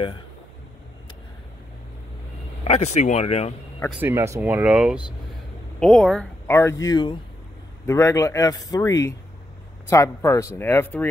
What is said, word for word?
Yeah. I could see one of them. I could see messing with one of those. Or are you the regular F three type of person? F three